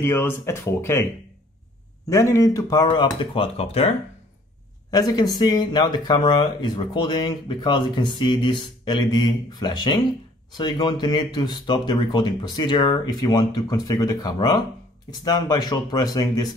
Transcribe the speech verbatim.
videos at four K. Then you need to power up the quadcopter. As you can see, now the camera is recording because you can see this L E D flashing. So you're going to need to stop the recording procedure if you want to configure the camera. It's done by short pressing this